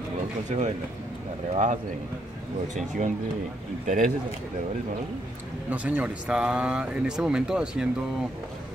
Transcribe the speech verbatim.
El consejo de las rebajas, de la exención de intereses a los acreedores morosos. No, señor, está en este momento haciendo